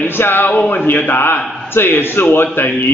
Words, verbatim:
等一下要问问题的答案，这也是我等于。